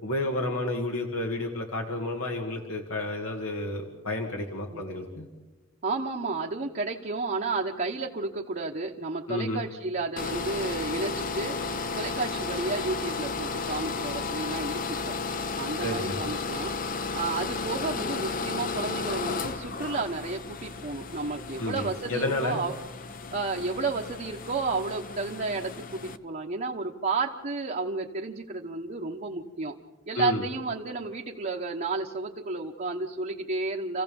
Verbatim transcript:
உபயோகரமான யூடியோக்கள வீடியோக்கள காட்டுறது மூலமா இவங்களுக்கு க ஏதாவது பயன் கிடைக்குமா குழந்தைகளுக்கு? ஆமாமா. அதுவும் கிடைக்கும். ஆனா, அத கையில குடுக்கக்கூடாது. நம்ம ம்ஹ்ம். தொலைக்காட்சியில அத வந்து இணைச்சுட்டு, தொலைக்காட்சி வழியா YouTubeல போட்டு காமிக்கிற வசதிலாம் இருக்கு இப்ப. அந்த சரி, மாரி சரி. காமிக்கலாம். அ அது போக வந்து முக்கியமா குழந்தைகள வந்து சுற்றுலா நெறைய கூட்டிட்டு போணும். நமக்கு எவ்வளோ ம்ஹ்ம். வசதி எதனால? இருக்கோ, அவ் அ எவ்வளோ வசதி இருக்கோ, அவ்வளோக்கு தகுந்த இடத்துக்கு கூட்டிட்டு போலாம். ஏன்னா, ஒரு பார்த்து அவங்க தெரிஞ்சுக்கிறது வந்து ரொம்ப முக்கியம். ம். எல்லாத்தையும் வந்து நம்ம வீட்டுக்குள்ள க நாலு செவுத்துக்குள்ள உட்காந்து சொல்லிக்கிட்டே இருந்தா,